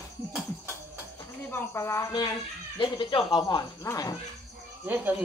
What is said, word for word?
นี่บองปลาแม่เดี๋ยวจะไปจมเอาห่อนน่าเดี๋ยวจะ